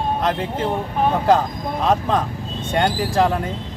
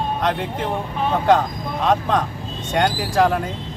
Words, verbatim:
ఆ వ్యక్తి యొక్క ఆత్మ శాంతించాలని